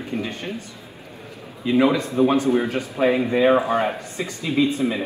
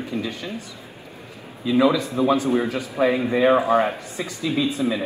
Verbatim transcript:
conditions. You notice the ones that we were just playing there are at sixty beats a minute.